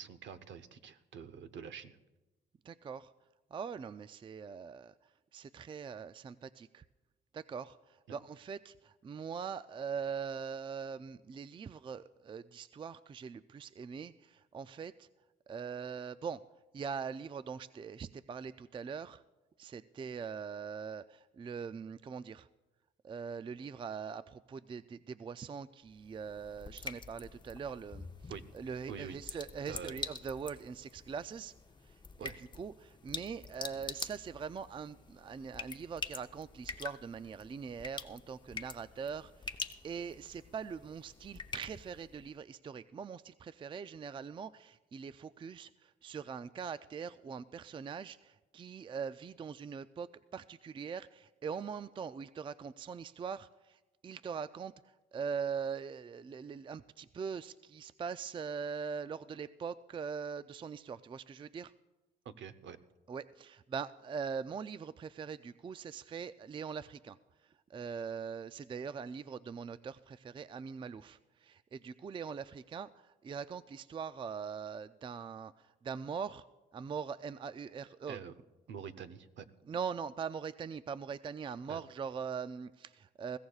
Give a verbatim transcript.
sont caractéristiques de, de la Chine. D'accord. Ah ouais, non, mais c'est euh, c'est très euh, sympathique. D'accord. Bah, en fait, moi, euh, les livres euh, d'histoire que j'ai le plus aimé, en fait, euh, bon, il y a un livre dont je t'ai je t'ai parlé tout à l'heure. C'était euh, le, comment dire, euh, le livre à, à propos des, des- des boissons qui, euh, je t'en ai parlé tout à l'heure, le, Oui, le oui, oui. His- A Euh, History of the World in Six Glasses. Et ouais. du coup, mais euh, ça c'est vraiment un, un- un livre qui raconte l'histoire de manière linéaire en tant que narrateur. Et c'est pas le mon style préféré de livre historique. Moi, mon style préféré, généralement, il est focus sur un caractère ou un personnage qui euh, vit dans une époque particulière et en même temps où il te raconte son histoire, il te raconte euh, le- le- un petit peu ce qui se passe euh, lors de l'époque euh, de son histoire. Tu vois ce que je veux dire? Ok, ouais. Ouais, ben, euh, mon livre préféré du coup, ce serait Léon l'Africain. Euh, c'est d'ailleurs un livre de mon auteur préféré, Amin Malouf. Et du coup, Léon l'Africain, il raconte l'histoire euh, d'un d'un Maure, un Maure M A U R E. Euh, Mauritanie, ouais. Non, non, pas Mauritanie, pas Mauritanien, un Ah, Maure genre euh,